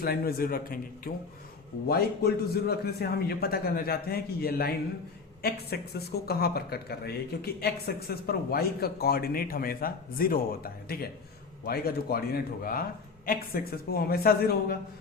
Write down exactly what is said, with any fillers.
Line में zero रखेंगे। क्यों? y इक्वल टू जीरो रखने से हम ये पता करना चाहते हैं कि ये लाइन x एक्सिस को कहां पर कट कर रही है, क्योंकि x एक्सिस पर y का कोऑर्डिनेट हमेशा जीरो होता है। ठीक है, y का जो कोऑर्डिनेट होगा x एक्सिस पर वो हमेशा जीरो होगा।